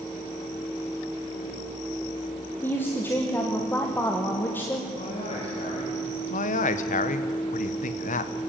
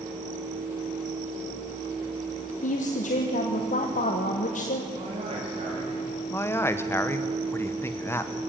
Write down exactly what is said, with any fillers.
He used to drink out of a flat bottle on which ship? Aye, aye, Harry. Aye, aye, Harry. What do you think of that?